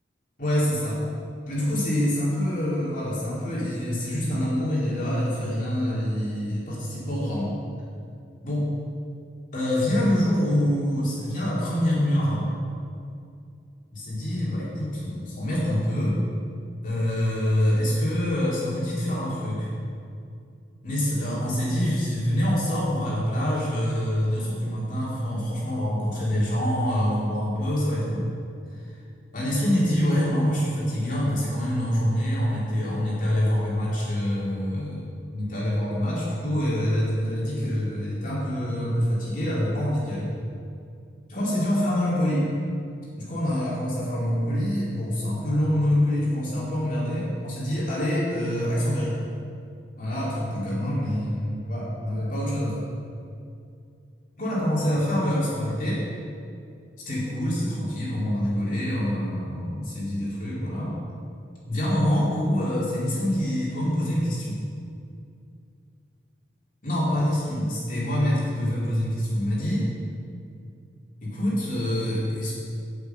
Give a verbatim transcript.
Ouais, c'est ça. Mais du coup, c'est c'est un peu, heu, voilà, c'est un peu il est c'est juste un amour, il est là, il fait rien, il participe pas au drama. Bon, euh, vient le jour où vient la première nuit à Rabat. Il s'est dit, bah écoute, on s'emmerde un peu. Euh, est-ce que euh, ça vous dit de faire un truc? Nice- euh, On s'est dit, venez, on sort, on va à la plage, euh, deux heures du matin, fran- franchement, on va rencontrer des gens, euh, on va boire un peu, ça va être cool. Bah, Nesrine, il dit, ouais, non, moi je suis fatigué, on a passé quand même une longue journée, on était, on était allé voir le match, euh, on était allé voir le match, du coup, euh, elle a dit, elle a dit qu'elle était un peu, un peu fatiguée, elle avait pas envie d'y aller. Du coup, on s'est dit, on fait un Monopoly. Du coup, on a commencé à faire le Monopoly. Bon, c'est un peu long le Monopoly, du coup, on s'est un peu emmerdé. On s'est dit, allez, euh, Aix-en-Vérité. Voilà, truc de gamin, mais voilà, on n'avait pas autre chose à faire. Du coup, on a commencé à faire le Aix-en-Vérité. C'était cool, c'était tranquille, vraiment, on a rigolé, euh, on s'est dit des trucs, voilà. Vient un moment où euh, c'est Nisrine qui doit me poser une question. Non, pas Nisrine, c'était Mohamed qui devait me poser une question. Il m'a dit, écoute, euh, est-ce